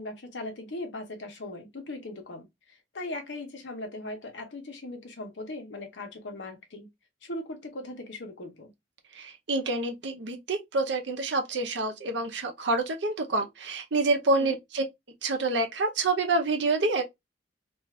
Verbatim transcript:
ব্যবসা চালাতে গিয়ে বাজেট আর সময় দুটোই কিন্তু কম। তাই একাই এই যে সামলাতে হয়, তো এতই যে সীমিত সম্পদে মানে কার্যকর মার্কেটিং শুরু করতে কোথা থেকে শুরু করব? ইন্টারনেট দিক ভিত্তিক প্রচার কিন্তু সবচেয়ে সহজ এবং স- খরচও কিন্তু কম। নিজের হুম। পণ্যের বিষয়ে ছোট লেখা, ছবি বা ভিডিও দিয়ে